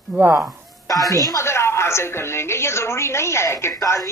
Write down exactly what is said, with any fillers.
वाह। तालीम अगर आप हासिल कर लेंगे, ये जरूरी नहीं है कि तालीम